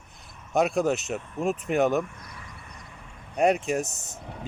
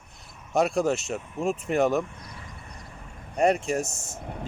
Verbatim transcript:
Arkadaşlar unutmayalım. Herkes